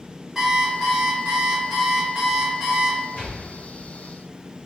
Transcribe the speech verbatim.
(no speech)